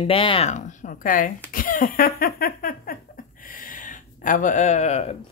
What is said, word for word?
down, okay? I will uh